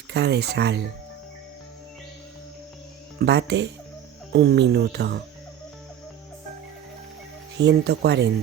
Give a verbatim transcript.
pizca de sal. Bate un minuto. ciento cuarenta.